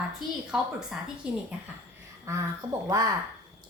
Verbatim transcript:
ที่เขาปรึกษาที่คลินิกอะค่ะเขาบอกว่า